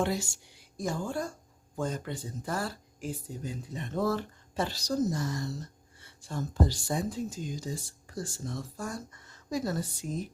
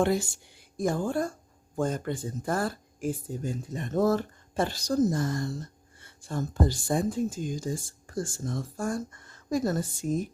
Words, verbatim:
Y ahora voy a presentar este ventilador personal. So I'm presenting to you this personal fan. We're going to see